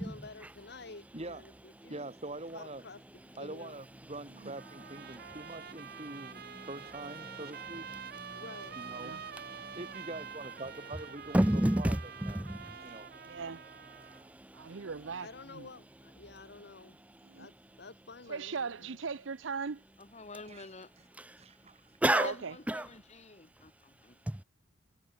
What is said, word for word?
feeling better tonight. Yeah, yeah. So I don't want to, I don't want to run Crafting Kingdom too much into her time, so to speak. Right. You know, if you guys want to talk about it, we go into a lot of that. You know. Yeah. I hear that. I don't know what. Yeah, I don't know. That's that's fine. Trisha, did you take your turn? Okay, wait a minute. Okay.